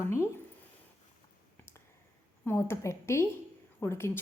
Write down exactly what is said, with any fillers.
మూత పెట్టి ఉడికించు